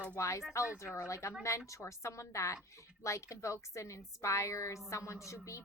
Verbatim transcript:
a wise elder or like a mentor, someone that like invokes and inspires someone to be